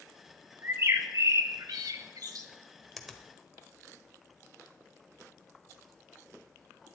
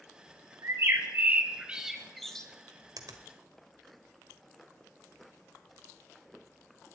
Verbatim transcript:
(no speech)